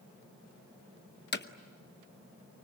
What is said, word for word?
(no speech)